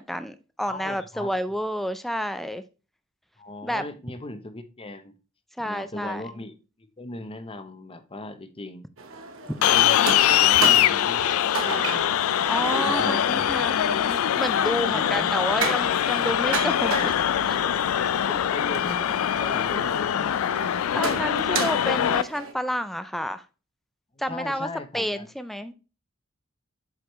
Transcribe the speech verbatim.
กัน ออกแนวแบบ survival ใช่ อ๋อ แบบ เนี่ยพูดถึง Squid Game ใชแนว ่ survival ๆ มี มีเรื่องหนึ่งแนะนำแบบว่าจริง ๆ ไม่อยาก อ๋อ เหมือนดูเหมือนกัน แต่ว่ายัง ยังดูไม่จบ ตอนนั้นที่ดูเป็นเวอร์ชันฝรั่งอะค่ะ จำไม่ได้ว่า ใช่ ๆ สเปนผมอะ ใช่ไหม?